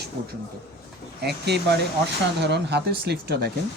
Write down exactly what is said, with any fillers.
পর্যন্ত একেবারে অসাধারণ। হাতের স্লিভটা দেখেন,